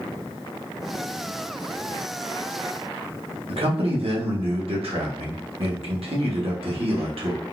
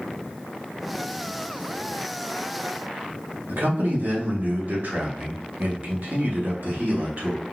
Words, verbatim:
The company then renewed their trapping and continued it up the Gila to